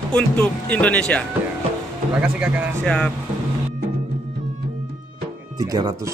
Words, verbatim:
untuk Indonesia. Ya. Terima kasih kakak. Siap. tiga ratus